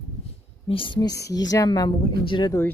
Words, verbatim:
Mis mis yiyeceğim ben bugün, incire doyacağım.